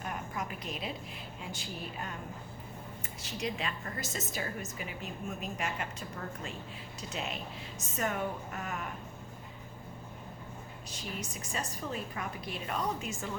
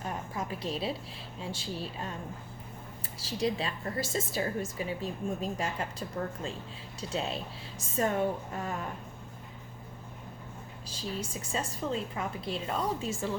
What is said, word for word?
uh, propagated, and she um, she did that for her sister, who's going to be moving back up to Berkeley today. So uh, she successfully propagated all of these little